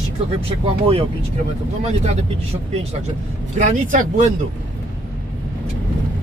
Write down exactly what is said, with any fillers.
Trochę przekłamuję o pięć kilometrów. Normalnie jadę pięćdziesiąt pięć, także w granicach błędu.